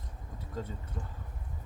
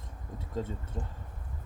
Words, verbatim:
어디까지 했더라?